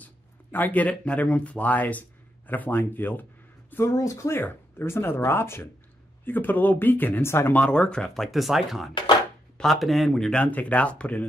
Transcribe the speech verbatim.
Now, I get it. Not everyone flies at a flying field. So the rule's clear. There's another option. You could put a little beacon inside a model aircraft like this icon. Pop it in. When you're done, take it out, put it in